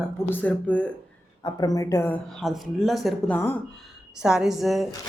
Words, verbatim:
புது செருப்பு, அப்புறமேட்டு அது ஃபுல்லாக செருப்பு தான். சாரீஸு